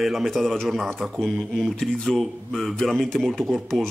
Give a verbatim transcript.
la metà della giornata con un utilizzo veramente molto corposo